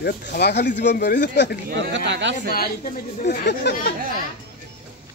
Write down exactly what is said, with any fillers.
খালি জীবন বেড়ে যাবে।